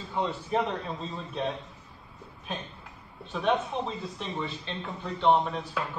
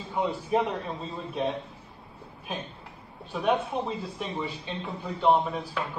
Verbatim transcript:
colors together and we would get pink. So that's how we distinguish incomplete dominance from